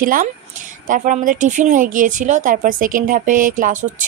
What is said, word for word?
দিলাম। তারপর আমাদের টিফিন হয়ে গিয়েছিল। তারপর সেকেন্ড হাফে ক্লাস হচ্ছে